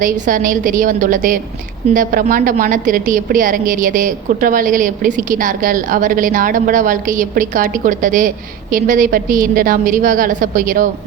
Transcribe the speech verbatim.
விசாரணையில் தெரிய வந்துள்ளது. இந்த பிரமாண்டமான திருட்டு எப்படி அரங்கேறியது, குற்றவாளிகள் எப்படி சிக்கினார்கள், அவர்களின் ஆடம்பர வாழ்க்கை எப்படி காட்டி கொடுத்தது என்பதை பற்றி இன்று நாம் விரிவாக அலசப் போகிறோம்.